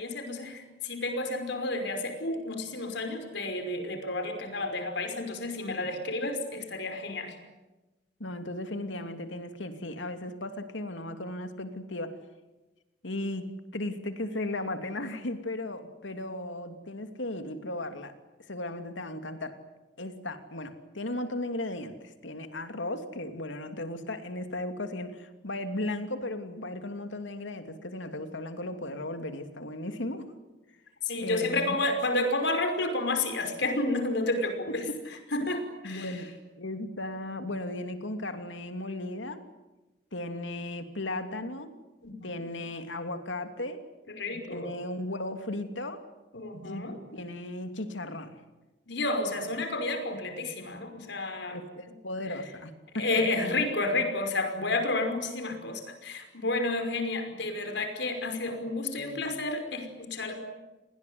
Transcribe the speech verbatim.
Entonces sí tengo ese antojo desde hace uh, muchísimos años de, de, de probar lo que es la bandeja paisa, entonces si me la describes estaría genial. No, entonces definitivamente tienes que ir. Sí, a veces pasa que uno va con una expectativa y triste que se la maten así, pero, pero tienes que ir y probarla. Seguramente te va a encantar. Esta, bueno, tiene un montón de ingredientes. Tiene arroz, que bueno, no te gusta en esta ocasión, va a ir blanco, pero va a ir con un montón de ingredientes que si no te gusta blanco lo puedes revolver y está buenísimo. Sí, yo siempre Eh, como, cuando como arroz lo como así, así que no, no te preocupes. Bueno, está, bueno, viene con carne molida, tiene plátano, tiene Qué aguacate, tiene rico. un huevo frito y Ujú. tiene chicharrón. Dios, o sea, es una comida completísima, ¿no? O Es, sea, es poderosa. Eh, es rico, es rico, o sea, voy a probar muchísimas cosas. Bueno, Eugenia, de verdad que ha sido un gusto y un placer escuchar